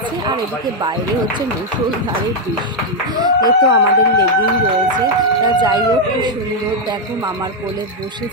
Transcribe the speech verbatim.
আর এদিকে বাইরে হচ্ছে মুষলধারে বৃষ্টি, এ তো আমাদের লেগেই রয়েছে। যাই হোক, কি সুন্দর দেখো মামার কোলে বসে